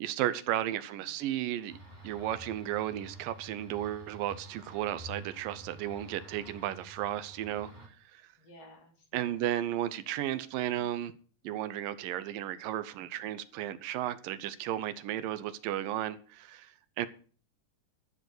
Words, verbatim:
You start sprouting it from a seed. You're watching them grow in these cups indoors while it's too cold outside to trust that they won't get taken by the frost, you know? And then once you transplant them, you're wondering, okay, are they going to recover from the transplant shock? Did I just kill my tomatoes? What's going on? And